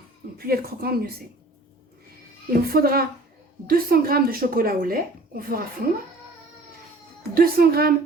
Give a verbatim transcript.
Et plus il y a de croquant, mieux c'est. Il vous faudra deux cents grammes de chocolat au lait qu'on fera fondre, deux cents grammes